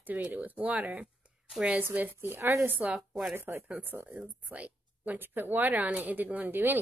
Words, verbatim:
activated with water. Whereas with the Artist Lock watercolor pencil, it's like once you put water on it, it didn't want to do anything.